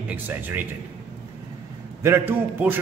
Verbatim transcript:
exaggerated. There are two portions